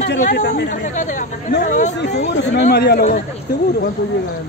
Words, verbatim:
No, sí, seguro que no hay más diálogo. Seguro. ¿Cuánto llega?